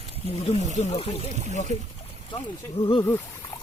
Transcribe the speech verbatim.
Vurdum vurdum. Bakın. Bakın.